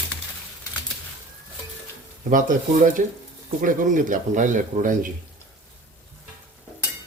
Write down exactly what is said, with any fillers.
आता कुरड्याचे तुकडे करून घेतले आपण राहिलेल्या कुरड्यांचे.